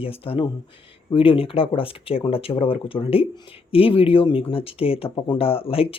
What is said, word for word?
చేస్తాను. వీడియోని ఎక్కడా కూడా స్కిప్ చేయకుండా చివరి వరకు చూడండి. ఈ వీడియో మీకు నచ్చితే తప్పకుండా లైక్